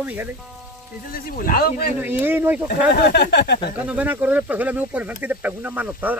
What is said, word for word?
Miguel, es el disimulado, pues. Y, y no hizo caso. Cuando ven a correr el pasó el amigo por el frente y le pegó una manotada.